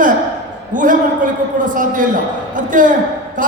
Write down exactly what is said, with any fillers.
ಊಹೆ ಮಾಡ್ಕೊಳ್ಳಿಕ್ಕೂ ಕೂಡ ಸಾಧ್ಯ ಇಲ್ಲ. ಅದಕ್ಕೆ